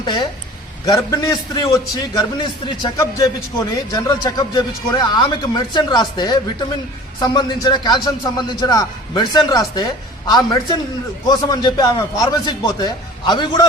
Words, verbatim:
అంటే గర్భిణీ స్త్రీ వచ్చి గర్భిణీ స్త్రీ చెకప్ చేయించుకొని జనరల్ చెకప్ చేయించుకొని ఆమెకు మెడిసిన్ రాస్తే విటమిన్ సంబంధించిన కాల్షియం సంబంధించిన మెడిసిన్ రాస్తే ఆ మెడిసిన్ కోసం అని చెప్పి ఆమె ఫార్మసీకి పోతే అవి కూడా